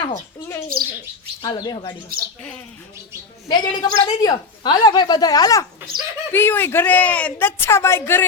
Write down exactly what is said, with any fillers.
હાલો બેહો ગાડીમાં બે જોડી કપડા દઈ દો હાલો ભાઈ બધા હાલો પીયું ઘરે દચ્છાબાઈ ઘરે